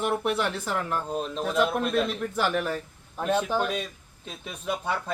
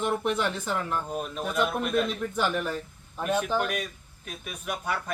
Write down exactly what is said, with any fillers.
रुपये झाले सरांना, त्याचा पण बेनिफिट झालेला आहे. आणि आता ते सुद्धा फार